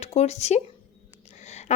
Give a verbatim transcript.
করছি।